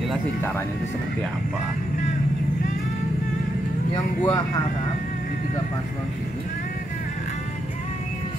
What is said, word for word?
Jelasin caranya itu seperti apa. Yang gua harap di tiga paslon ini